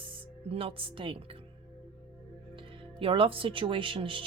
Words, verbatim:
not staying. Your love situation is